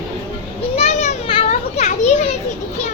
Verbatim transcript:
কিন্তু আমি মা বাবাকে হারিয়ে ফেলেছি।